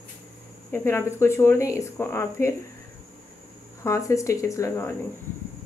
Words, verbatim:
या फिर आप इसको छोड़ दें, इसको आप फिर हाथ से स्टिचेस लगा लें।